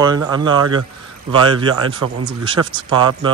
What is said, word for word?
Anlage, weil wir einfach unsere Geschäftspartner